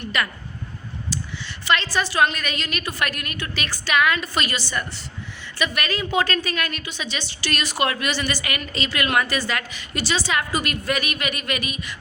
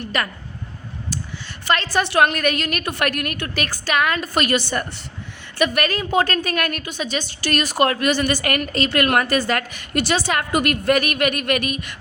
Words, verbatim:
done. Fight so strongly that you need to fight, you need to take stand for yourself. The very important thing I need to suggest to you Scorpios in this end April month is that you just have to be very very very